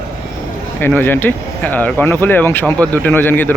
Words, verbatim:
এই নৌযানটি। আর কর্ণফুলী এবং সম্পদ দুটি নৌযান কিন্তু